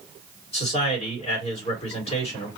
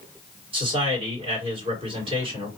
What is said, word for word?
society at his representation